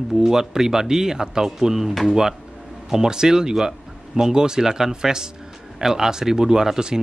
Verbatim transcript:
buat pribadi ataupun buat komersil juga monggo silakan Fast L A seribu dua ratus ini